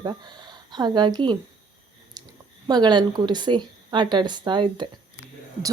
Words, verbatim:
ಹಾಗಾಗಿ ಮಗಳನ್ನು ಕೂರಿಸಿ ಆಟ ಆಡಿಸ್ತಾ ಇದ್ದೆ.